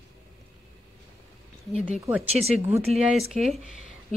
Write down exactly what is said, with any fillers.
ये देखो अच्छे से गूंथ लिया है इसके